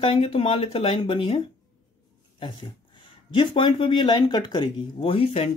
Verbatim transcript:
आएंगे तो मान लेते लाइन बनी है ऐसे, जिस पॉइंट पे भी ये लाइन कट करेगी वही सेंटर